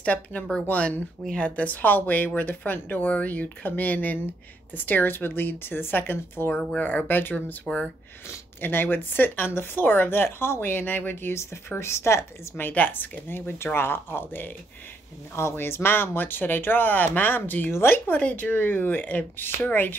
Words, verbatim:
Step number one, we had this hallway where the front door, you'd come in and the stairs would lead to the second floor where our bedrooms were. And I would sit on the floor of that hallway and I would use the first step as my desk and I would draw all day. And always, Mom, what should I draw? Mom, do you like what I drew? I'm sure I